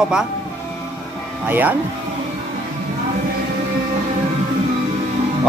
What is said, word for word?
pa. Ayan.